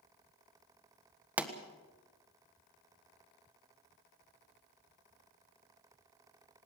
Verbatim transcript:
(no speech)